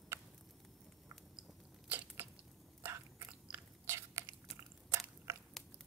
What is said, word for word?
Tick tock, tick tock.